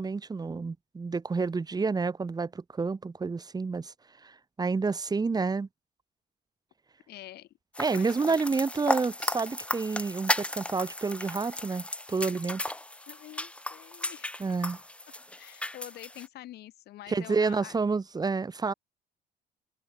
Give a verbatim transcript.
realmente no decorrer do dia, né, quando vai para o campo, coisa assim, mas ainda assim, né. É. É, e mesmo no alimento, tu sabe que tem um percentual de pelo de rato, né, todo alimento. Ai, eu sei. É. Eu odeio pensar nisso, mas Quer eu dizer, nós a somos, eh, fa